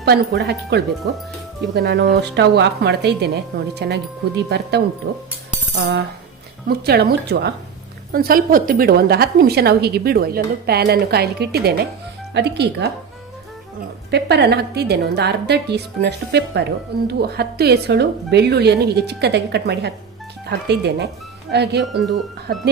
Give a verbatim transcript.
ಉಪ್ಪನ್ನು ಕೂಡ ಹಾಕಿಕೊಳ್ಬೇಕು. ಇವಾಗ ನಾನು ಸ್ಟವ್ ಆಫ್ ಮಾಡ್ತಾ ಇದ್ದೇನೆ. ನೋಡಿ ಚೆನ್ನಾಗಿ ಕುದಿ ಬರ್ತಾ ಉಂಟು. ಮುಚ್ಚಳ ಮುಚ್ಚುವ, ಒಂದು ಸ್ವಲ್ಪ ಹೊತ್ತು ಬಿಡುವ, ಒಂದು ಹತ್ತು ನಿಮಿಷ ನಾವು ಹೀಗೆ ಬಿಡುವ. ಇಲ್ಲೊಂದು ಪ್ಯಾನನ್ನು ಕಾಯಲಿಕ್ಕೆ ಇಟ್ಟಿದ್ದೇನೆ. ಅದಕ್ಕೀಗ ಪೆಪ್ಪರನ್ನು ಹಾಕ್ತಿದ್ದೇನೆ. ಒಂದು ಅರ್ಧ ಟೀ ಸ್ಪೂನಷ್ಟು ಪೆಪ್ಪರು, ಒಂದು ಹತ್ತು ಎಸಳು ಬೆಳ್ಳುಳ್ಳಿಯನ್ನು ಹೀಗೆ ಚಿಕ್ಕದಾಗಿ ಕಟ್ ಮಾಡಿ ಹಾಕಿ ಹಾಕ್ತಾ ಇದ್ದೇನೆ. ಹಾಗೆ ಒಂದು ಹದಿನೈದು